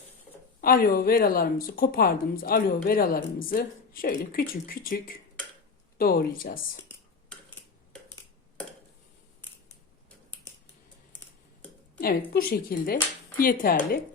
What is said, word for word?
aloe veralarımızı, kopardığımız aloe veralarımızı şöyle küçük küçük doğrayacağız. Evet, bu şekilde yeterli.